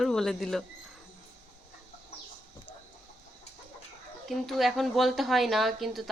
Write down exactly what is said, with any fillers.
বলে দিল, কিন্তু এখন বলতে হয় না, কিন্তু